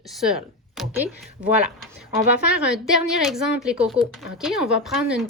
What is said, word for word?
seul. OK? Voilà. On va faire un dernier exemple, les cocos. OK? On va prendre une